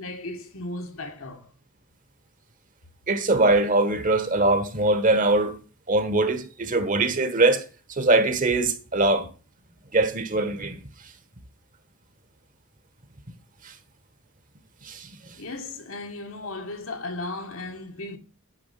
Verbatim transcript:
like it knows better. It's a wild how we trust alarms more than our own bodies. If your body says rest, society says alarm. Guess which one win? Yes, and you know, always the alarm and we